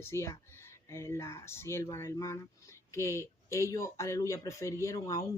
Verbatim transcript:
decía eh, la sierva, la hermana, que ellos, aleluya, prefirieron aún